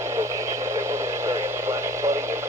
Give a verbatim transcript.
Locations that will experience flash flooding and